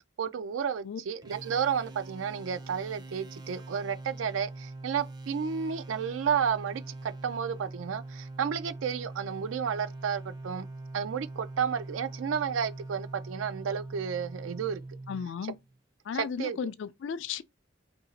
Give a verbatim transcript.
போட்டு ஊற ம். வச்சு, தினந்தோறும் வந்து பார்த்தீங்கன்னா, நீங்க தலையில தேய்ச்சுட்டு, ஒரு ரெட்டை ஜடை இல்லன்னா பின்னி நல்லா மடிச்சு கட்டும்போது பார்த்தீங்கன்னா, நம்மளுக்கே தெரியும். அந்த முடி வளர்த்தா இருக்கட்டும், அந்த முடி கொட்டாம இருக்குது. ஏன்னா சின்ன வெங்காயத்துக்கு வந்து பார்த்தீங்கன்னா, அந்த அளவுக்கு இது இருக்கு. ஆமா. சக் ஆனா, அது சக்தி வந்து இருக்கு. கொஞ்சம் குளிர்ச்சி